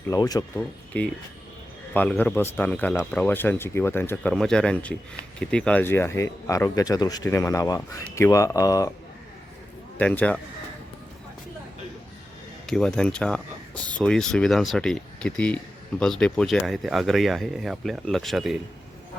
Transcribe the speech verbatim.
लावू शकतो की पालघर बसस्थानकाला प्रवाशांची किंवा त्यांच्या कर्मचाऱ्यांची किती काळजी आहे आरोग्याच्या दृष्टीने म्हणावा किंवा त्यांच्या किंवा त्यांच्या सोयी सुविधांसाठी किती बस डेपो जे आहे ते आग्रही आहे हे आपल्या लक्षात येईल.